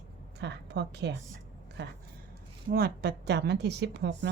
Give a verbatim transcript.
ค่ะพอแขกค่ะงวดประจำวันที่สิบหกเนาะ